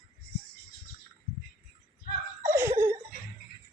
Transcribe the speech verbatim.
(no speech)